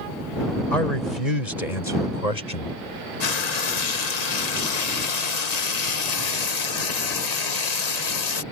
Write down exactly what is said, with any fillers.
I refuse to answer the question.